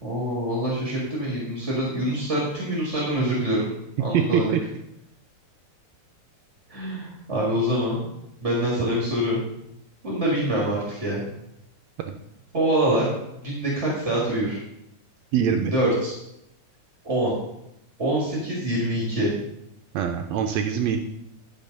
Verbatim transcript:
Oo, vallahi şaşırttı beni. Yunuslar, Yunuslar, tüm Yunuslardan özür diliyorum. Anlık olarak. Abi o zaman benden sana bir soru. Bunu da bilmem artık ya. Koalalar günde kaç saat uyur? yirmi. Dört, on, on sekiz, yirmi iki. Ha, on sekiz mi?